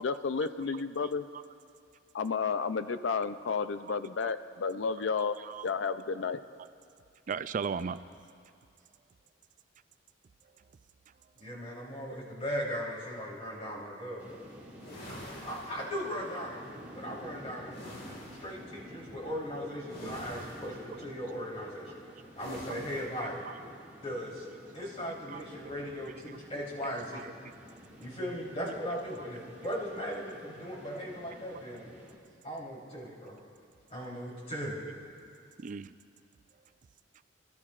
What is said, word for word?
just to listen to you, brother, I'm uh, I'm gonna dip out and call this brother back. But love y'all. Y'all have a good night. All right, shalom. Yeah, man, I'm always the bad guy when somebody run down my gun. I, I do run down, but I run down straight teachers with organizations that I ask a question, what's in your organization? I'm gonna say, hey, like, does Inside the Nation Radio teach X, Y, and Z? You feel me? That's what I do. And if brothers mad at me for doing behavior like that, then I don't know what to tell you, bro. I don't know what to tell you. Mm.